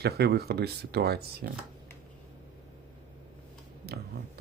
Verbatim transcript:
шляхи виходу із ситуації. Ага.